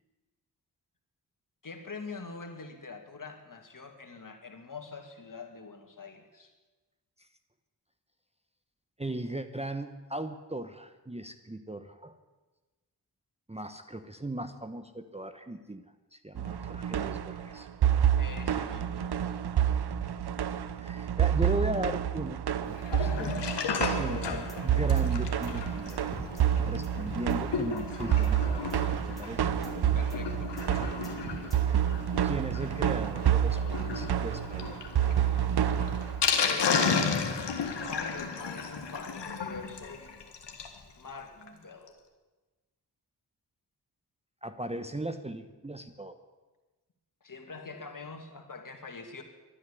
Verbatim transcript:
¿Qué premio Nobel de Literatura nació en la hermosa ciudad de Buenos Aires? El gran autor y escritor, más, creo que es el más famoso de toda Argentina, se llama Jorge Luis Borges. Yo voy a dar una grande respondiendo en el sitio. ¿Quién es el creador de los príncipes españoles? Aparece en las películas y todo. Siempre hacía cameos hasta que falleció.